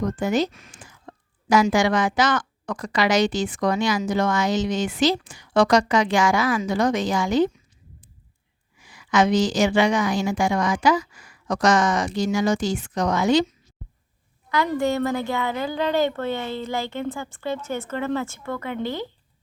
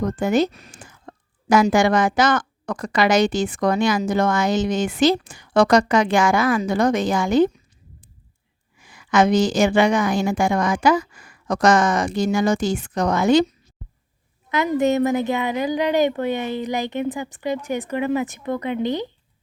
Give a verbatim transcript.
అయిపోతుంది. దాని తర్వాత ఒక కడాయి తీసుకొని అందులో ఆయిల్ వేసి ఒక్కొక్క గ్యార అందులో వేయాలి. అవి ఎర్రగా అయిన తర్వాత ఒక గిన్నెలో తీసుకోవాలి. అంతే, మన గారెలు రెడీ అయిపోయాయి. లైక్ అండ్ సబ్స్క్రైబ్ చేసుకోవడం మర్చిపోకండి.